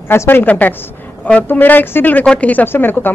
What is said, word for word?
as per income tax, तो मेरा एक सिविल रिकॉर्ड के हिसाब से मेरे को